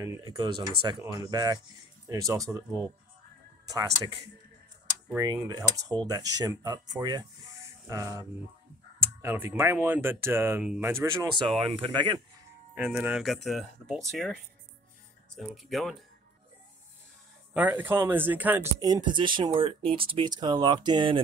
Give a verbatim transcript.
and it goes on the second one in the back. And there's also a little plastic ring that helps hold that shim up for you. Um, I don't know if you can buy one, but um, mine's original, so I'm putting it back in. And then I've got the, the bolts here, so we'll keep going. All right, the column is kind of just in position where it needs to be. It's kind of locked in. And